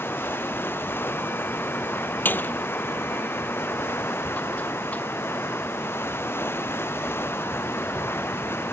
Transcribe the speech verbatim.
(no speech)